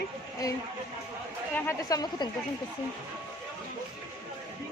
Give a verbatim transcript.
Eh, yang hati sama keteng-keteng kesini.